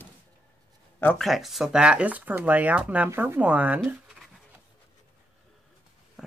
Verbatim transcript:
Okay, so that is for layout number one.